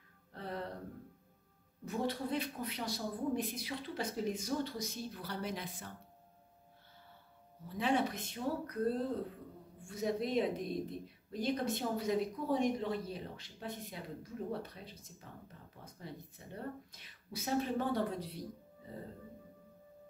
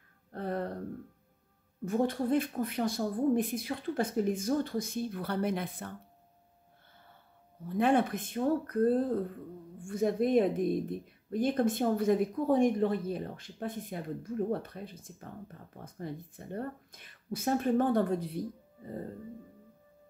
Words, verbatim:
euh, vous retrouvez confiance en vous, mais c'est surtout parce que les autres aussi vous ramènent à ça. On a l'impression que vous avez des, des... Vous voyez, comme si on vous avait couronné de laurier. Alors, je ne sais pas si c'est à votre boulot après, je ne sais pas, hein, par rapport à ce qu'on a dit tout à l'heure, ou simplement dans votre vie. Euh,